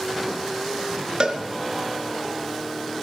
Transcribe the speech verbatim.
(no speech)